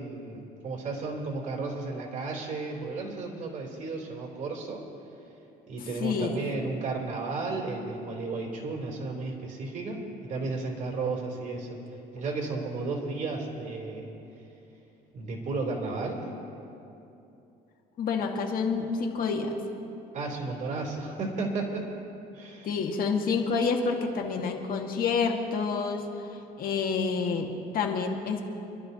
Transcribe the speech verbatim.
como ya son como carrozas en la calle, porque acá nosotros tenemos parecido, llamado Corso, y tenemos Sí, también un carnaval en, en Gualeguaychú, una zona muy específica, y también hacen carrozas y eso. Ya que son como dos días de, de puro carnaval. bueno, acá son cinco días. Ah, es un montonazo. Sí, son cinco días porque también hay conciertos, eh, también es